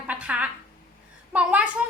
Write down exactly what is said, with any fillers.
ปะทะมองว่าช่วง